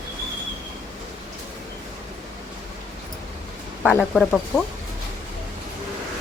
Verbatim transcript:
పాలకూర పప్పు,